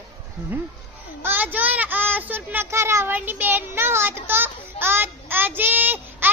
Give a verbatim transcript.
જો સુર્પનખા રાવણની બેન ન હોત તો જે